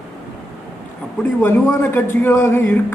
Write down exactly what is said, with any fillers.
அப்படி வலுவான கட்சிகளாக இருக்க